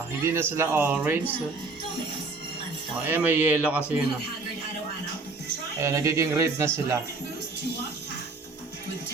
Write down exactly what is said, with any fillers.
Hindi na sila orange. Eh. Oh, eh, may yellow kasi yun. Oh. Eh, nagiging red na sila.